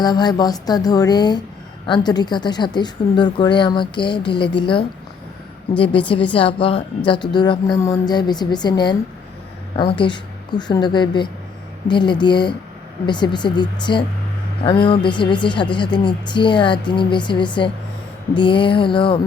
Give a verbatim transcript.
দাদা ভাই বস্তা ধরে আন্তরিকতার সাথে সুন্দর করে আমাকে ঢেলে দিল যে বেছে বেছে আপা যতদূর আপনার মন যায় বেছে বেছে নেন। আমাকে খুব সুন্দর করে ঢেলে দিয়ে বেছে বেছে দিচ্ছে, আমিও বেছে বেছে সাথে সাথে নিচ্ছি আর তিনি বেছে বেছে দিয়ে হলো